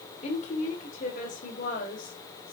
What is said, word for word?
Incommunicative as he was,